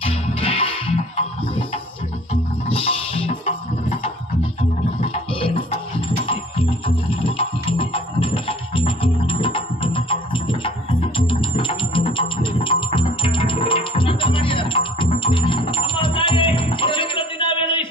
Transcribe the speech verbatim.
Santa Maria.